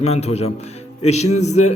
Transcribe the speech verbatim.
Hocam, eşinizle